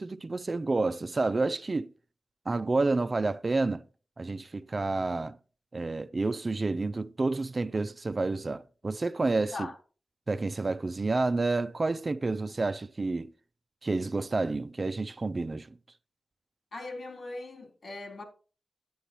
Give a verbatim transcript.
tudo que você gosta, sabe? Eu acho que agora não vale a pena a gente ficar, é, eu sugerindo todos os temperos que você vai usar. Você conhece Tá. para quem você vai cozinhar, né? Quais temperos você acha que, que eles gostariam? Que aí a gente combina junto. Aí a minha mãe é uma